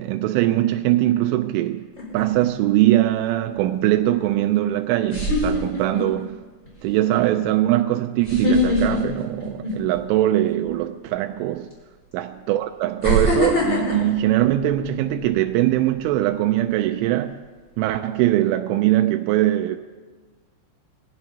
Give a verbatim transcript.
Entonces hay mucha gente incluso que pasa su día completo comiendo en la calle, o sea, comprando, sí, ya sabes, algunas cosas típicas de acá, pero el atole o los tacos, las tortas, todo eso. Y, y generalmente hay mucha gente que depende mucho de la comida callejera más que de la comida que puede